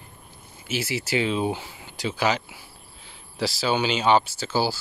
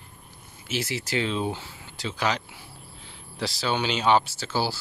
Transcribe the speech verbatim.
easy to to cut. There's so many obstacles.